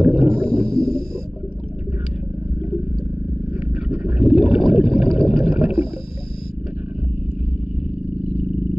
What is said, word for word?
(no speech)